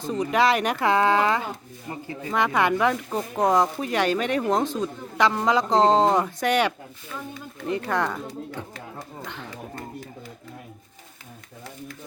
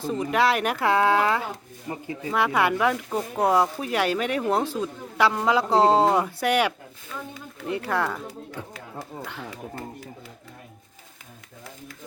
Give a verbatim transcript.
สูตรได้นะคะมาผ่านบ้านกกอกผู้ใหญ่ไม่ได้หวงสูตรตำมะละกอแซ่บนี่ค่ะ